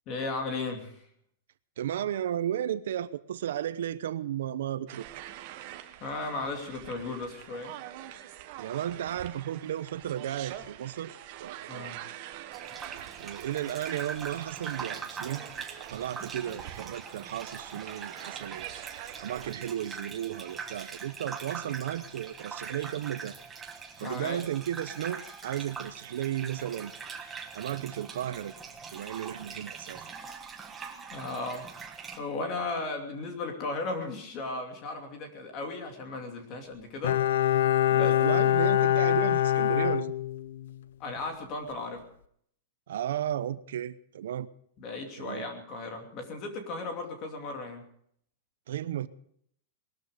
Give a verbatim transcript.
ايه عامل ايه؟ تمام يا مان، وين انت يا اخ؟ بتصل عليك ليه؟ كم ما, ما بترد؟ اه معلش كنت مشغول بس شوية. يا مان انت عارف اخوك له فترة قاعد في مصر، والى الان يا مان ما حصل يعني شنو. طلعت كده اتفرجت حاصل شنو حصل، اماكن حلوة يزوروها وبتاع، فقلت اتواصل معك ترشح لي كم مكان. اه فبداية كده شنو عايزك ترشح لي مثلا اماكن في القاهرة، بما انه نحن هنا سوا. اه هو انا بالنسبة للقاهرة مش مش هعرف افيدك قوي عشان ما نزلتهاش قد كده. يا بس مان انت قاعد وين، في اسكندرية ولا شنو؟ انا قاعد في طنطا لو عارفها. اه اوكي تمام. بعيد شوية عن القاهرة بس نزلت القاهرة برضو كذا مرة يعني. طيب